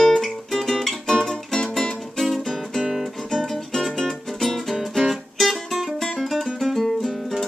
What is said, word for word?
(no speech)